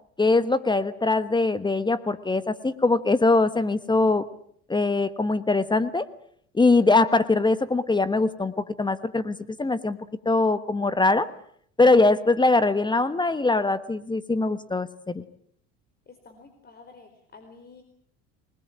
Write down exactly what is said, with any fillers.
qué es lo que hay detrás de de ella, por qué es así, como que eso se me hizo, eh, como interesante, y de a partir de eso como que ya me gustó un poquito más, porque al principio se me hacía un poquito como rara, pero ya después le agarré bien la onda y la verdad sí, sí, sí me gustó esa serie. Está muy padre. A mí